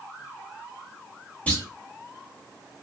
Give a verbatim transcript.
(no speech)